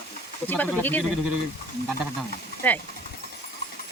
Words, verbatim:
কচি পাতা ঢুকে গেছে, ডালটা কাটতে হবে। তাই